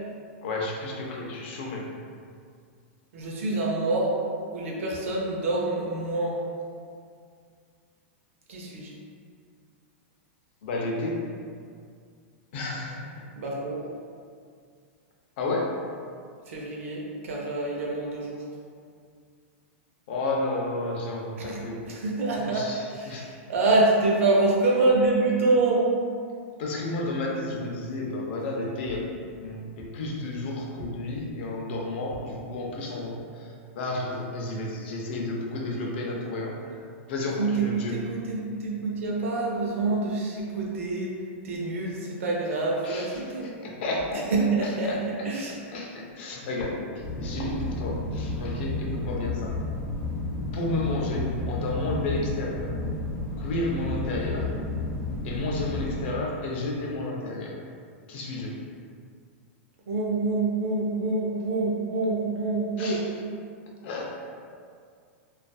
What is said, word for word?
Ouais, je sais plus c'était qui, je suis sous, mais Je suis un mois où les personnes dorment moins. Qui suis-je? bah l'été. Bah faux. Ah ouais? Février, car euh, il y a moins de jours. Oh non, non, j'ai un peu. Ah, tu t'es fait avoir comme un débutant! Parce que moi, dans ma tête, je me disais, bah voilà, l'été, il y a on fait plus de jours que de nuit, et en dormant, du coup, en plus, on. Bah, vas-y, vas-y, j'essaye de beaucoup développer notre voyant. Vas-y, on continue le Écoute, jeu. écoute, écoute, écoute, y a pas besoin de chipoter. T'es nul, c'est pas grave, tu vas triper. Regarde, j'ai une pour toi. Ok, écoute-moi bien ça. Pour me manger, on doit m'enlever l'extérieur, cuire mon intérieur, et manger mon extérieur et jeter mon intérieur. Qui suis-je? Wow, wow, wow, wow, wow, wow, wow, wow.